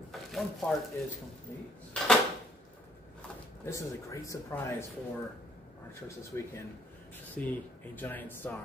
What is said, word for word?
One part is complete. This is a great surprise for our church this weekend to see a giant star.